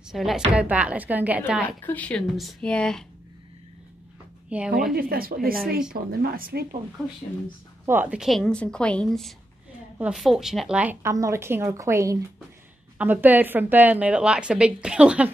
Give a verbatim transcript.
So let's go back. Let's go and get a diet. Like cushions. Yeah. Yeah. I wonder if that's what pillows. They sleep on. They might sleep on cushions. What, the kings and queens? Yeah. Well, unfortunately, I'm not a king or a queen. I'm a bird from Burnley that likes a big pillow.